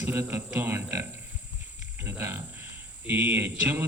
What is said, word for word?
శాశ్వత తత్వం అంటారు. ఈ యజ్ఞము